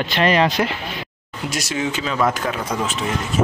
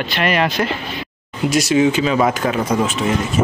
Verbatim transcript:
अच्छा है यहाँ से जिस व्यू की मैं बात कर रहा था दोस्तों। ये देखिए